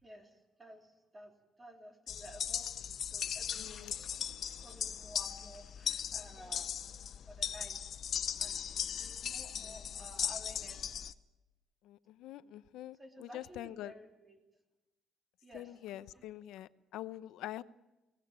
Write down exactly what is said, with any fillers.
Yes, that's that's that's just thing we're evolving. So every day it's becoming more and more uh, modernized, and with more and more uh, awareness. Mm-hmm, mm-hmm. So it was We just actually thank God. very great. Yes, Same here, same here. I will. I